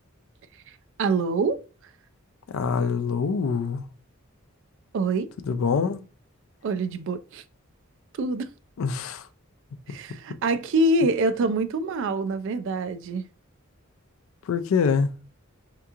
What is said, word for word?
Alô? Alô? Oi? Tudo bom? Olho de boi. Tudo. Aqui eu tô muito mal, na verdade. Por quê?